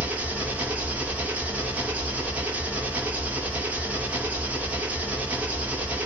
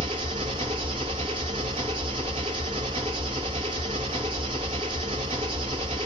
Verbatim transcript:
(no speech)